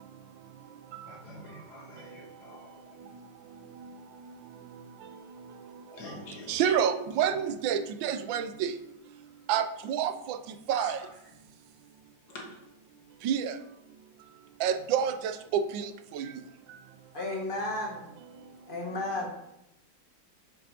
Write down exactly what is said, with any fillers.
Hata mimi mama you know. Thank you. Shiro, Wednesday, today is Wednesday, at twelve forty-five p m a door just opened for you. Amen. Amen.